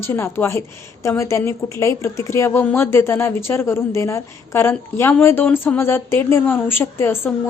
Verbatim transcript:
नातू आहेत, त्यामुळे त्यांनी कुठल्याही प्रतिक्रिया व मत देताना विचार करून देणार, कारण यामुळे दोन समाजात तेढ निर्माण होऊ शकते असं